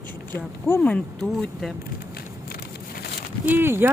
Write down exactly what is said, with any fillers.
Коментуйте. І я